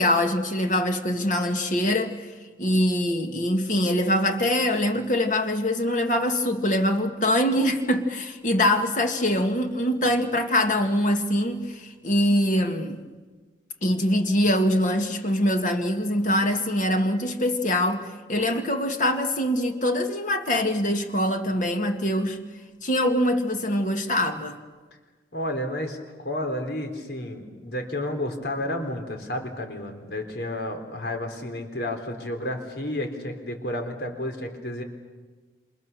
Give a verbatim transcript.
A gente levava as coisas na lancheira e, e, enfim, eu levava até, eu lembro que eu levava, às vezes eu não levava suco, eu levava o tangue e dava o sachê, um, um tangue para cada um, assim, e, e dividia os lanches com os meus amigos, então era assim, era muito especial. Eu lembro que eu gostava, assim, de todas as matérias da escola também, Matheus. Tinha alguma que você não gostava? Olha, na escola ali, sim, daqui eu não gostava, era muita, sabe, Camila? Eu tinha raiva, assim, né, entre aspas, de geografia, que tinha que decorar muita coisa, tinha que desenhar